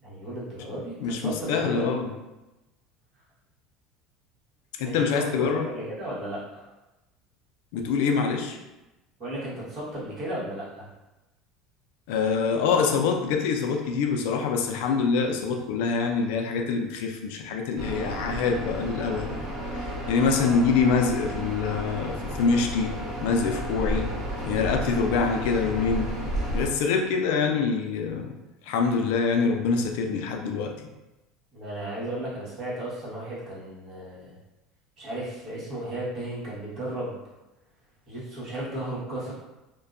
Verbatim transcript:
أيوه للدرجة دي! مش بتهزر مستاهلة بجد؟ آه. أنت أنت مش عايز اتصبت تجرب؟ قبل كده والّا لأ؟ بتقول إيه معلش؟ باقول لك أنت اتصبت قبل كده والّا لأ؟ آه آه، إصابات جات لي إصابات كتير بصراحة، بس الحمد لله الإصابات كلّها يعني اللي هي الحاجات اللي بتخف، مش الحاجات اللي هي عاهات بقى للأبد. يعني مثلًا ييجي لي مزق في ال في مشطي، مزق في كوعي، هي رقبتي توجعني كده يومين، بس غير كده يعني آه، الحمد لله يعني ربنا ساترني لحد دلوقتي. أنا عايز أقول لك أنا سمعت أصلًا واحد كان مش عارف اسمه إيهاب باين كان بيتدرب جيتسو مش عارف ضهره اتكسر.